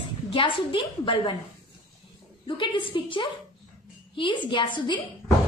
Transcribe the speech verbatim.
Ghiyasuddin Balban. Look at this picture. He is Ghiyasuddin